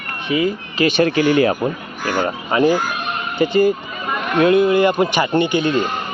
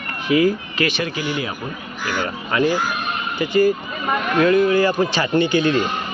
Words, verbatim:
ही केशर केलेली आहे आपण, हे बघा. आणि त्याची वेळोवेळी आपण छाटणी केलेली आहे.